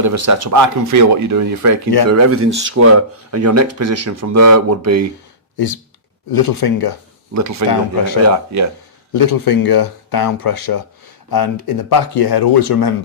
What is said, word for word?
of a setup. I can feel what you're doing. You're faking yeah. through. Everything's square, and your next position from there would be is little finger, little finger down pressure. Yeah, yeah. Little finger down pressure, and in the back of your head, always remember.